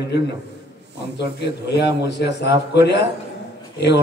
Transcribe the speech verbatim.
অন্তরকে ধোয়া মুছিয়া সাফ করিয়া